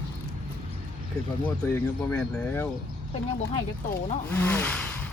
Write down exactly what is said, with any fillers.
เคยฟังว่าตัวเองก็บ่แม่นแล้วเป็นยังบ่ให้จักโตเนาะ